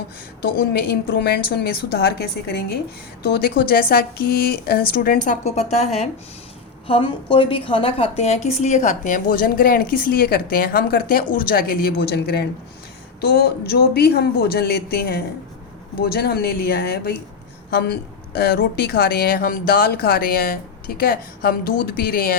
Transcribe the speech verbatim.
तो उनमें इम्प्रूवमेंट्स, उनमें सुधार कैसे करेंगे। तो देखो, जैसा कि स्टूडेंट्स आपको पता है, हम कोई भी खाना खाते हैं किस लिए खाते हैं, भोजन ग्रहण किस लिए करते हैं, हम करते हैं ऊर्जा के लिए भोजन ग्रहण। तो जो भी हम भोजन लेते हैं, भोजन हमने लिया है भाई, हम रोटी खा रहे हैं, हम दाल खा रहे हैं, ठीक है, हम दूध पी रहे हैं,